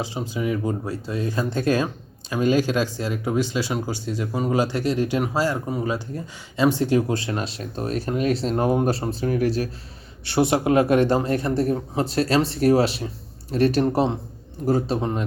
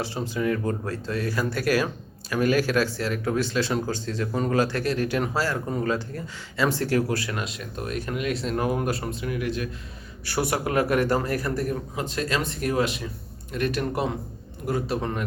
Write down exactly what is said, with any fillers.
অষ্টম শ্রেণীর বোর্ড বই। তো এখান থেকে আমি লিখে রাখছি আর একটু বিশ্লেষণ করছি যে কোনগুলা থেকে রিটেন হয় আর কোনগুলা থেকে এমসিকিউ কোশ্চেন আসে। তো এখানে লিখছি নবম দশম শ্রেণীর এই যে সূচক আকারে দাম, এখান থেকে হচ্ছে এমসিকিউ আসে, রিটেন কম গুরুত্বপূর্ণ।